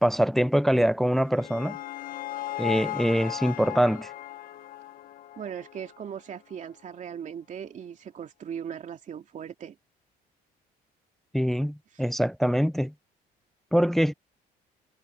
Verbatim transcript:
pasar tiempo de calidad con una persona eh, es importante. Bueno, es que es como se afianza realmente y se construye una relación fuerte. Sí, exactamente. Porque